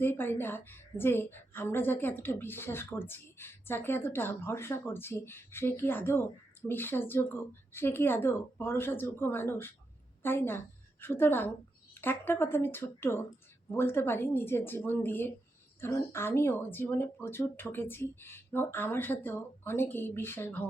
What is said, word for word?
বুঝতেই পারি না যে আমরা যাকে এতটা বিশ্বাস করছি, যাকে এতটা ভরসা করছি, সে কি আদৌ বিশ্বাসযোগ্য, সে কি আদৌ ভরসাযোগ্য মানুষ, তাই না? সুতরাং একটা কথা আমি ছোট্ট বলতে পারি নিজের জীবন দিয়ে, কারণ আমিও জীবনে প্রচুর ঠকেছি এবং আমার সাথেও অনেকেই বিশ্বাস ভঙ্গ